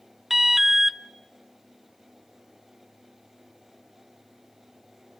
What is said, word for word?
(no speech)